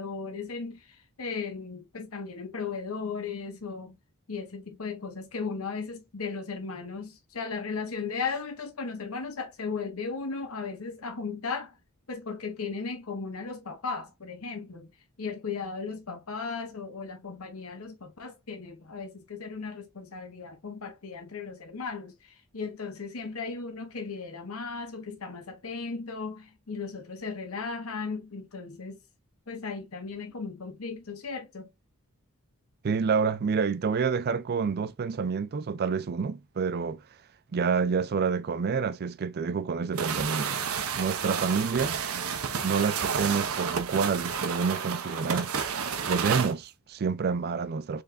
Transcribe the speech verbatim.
en, en, pues también en proveedores o, y ese tipo de cosas que uno a veces de los hermanos, o sea, la relación de adultos con los hermanos se vuelve uno a veces a juntar, pues porque tienen en común a los papás, por ejemplo, y el cuidado de los papás o, o la compañía de los papás tiene a veces que ser una responsabilidad compartida entre los hermanos. Y entonces siempre hay uno que lidera más o que está más atento y los otros se relajan. Entonces, pues ahí también hay como un conflicto, ¿cierto? Sí, Laura, mira, y te voy a dejar con dos pensamientos, o tal vez uno, pero ya, ya es hora de comer, así es que te dejo con ese pensamiento. Nuestra familia no la escogemos por lo cual debemos considerar, debemos siempre amar a nuestra